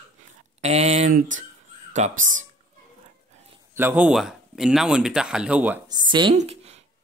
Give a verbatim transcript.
and cups. لو هو النون بتاعها اللي هو sink